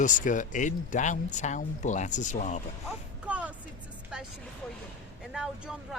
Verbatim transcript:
Tuska in downtown Bratislava. Of course, it's especially for you. And now John